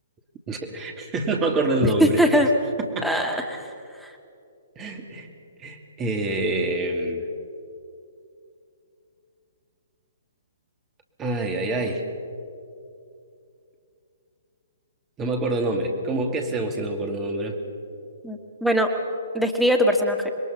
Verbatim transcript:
No me acuerdo el nombre. Eh, ay, ay, ay. No me acuerdo el nombre. ¿Cómo qué hacemos si no me acuerdo el nombre? Bueno, describe a tu personaje.